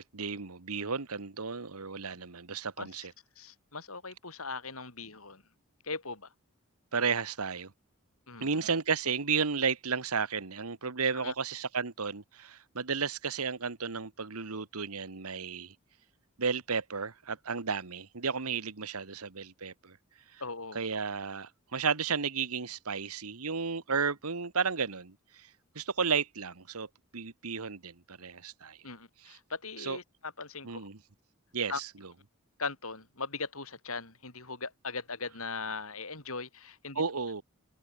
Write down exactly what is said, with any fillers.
Day mo, bihon, kanton, or wala naman basta Mas pansit? mas okey po sa akin ang bihon. Kayo po ba? Parehas tayo. Mm. Minsan kasi yung bihon light lang sa'kin, eh, ang problema ko Mm. kasi sa kanton, madalas kasi ang kanton ng pagluluto niyan may bell pepper at ang dami. Hindi ako mahilig masyado sa bell pepper. Oo. Kaya masyado siyang nagiging spicy, yung herb yung parang gano'n. Gusto ko light lang, so bi bihon din, parehas tayo. Mm, pati So napansin ko, mm, ang yes, go. kanton mabigat ho sa tiyan, hindi ho ga agad-agad na-e-enjoy, hindi tulad Oo.